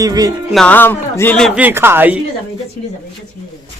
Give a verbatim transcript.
নাম জিলিপি খাই।